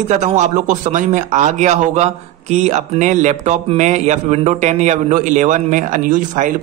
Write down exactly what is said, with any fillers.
करता हूं आप लोग को समझ में आ गया होगा कि अपने लैपटॉप में या फिर विंडो टेन या विंडो इलेवन में अनयूज फाइल